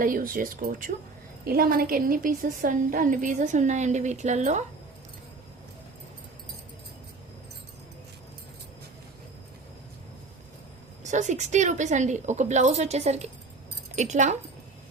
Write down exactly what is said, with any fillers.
Use చేసుకోవచ్చు. ఇలా మనకి ఎన్ని పీసెస్ అంటే అన్ని పీసెస్ ఉన్నాయండి వీటిలలో. సో సిక్స్టీ రూపీస్ అండి. ఒక బ్లౌజ్ వచ్చేసరికి ఇట్లా